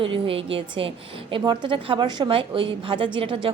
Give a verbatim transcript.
তৈরি হয়ে গিয়েছে। এই ভর্তাটা খাবার সময় ওই ভাজা জিরাটা